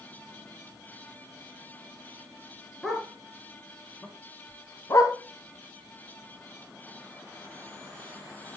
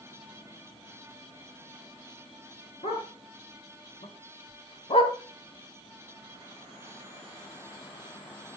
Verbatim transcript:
(no speech)